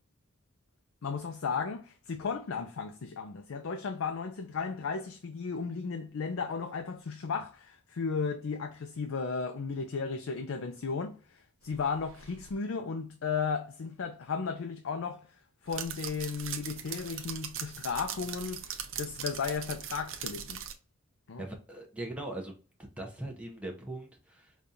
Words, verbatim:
Man muss auch sagen, sie konnten anfangs nicht anders. Ja? Deutschland war neunzehnhundertdreiunddreißig wie die umliegenden Länder auch noch einfach zu schwach für die aggressive und militärische Intervention. Sie waren noch kriegsmüde und äh, sind, haben natürlich auch noch von den militärischen Bestrafungen des Versailler Vertrags gelitten. Ja, ja, genau, also das ist halt eben der Punkt.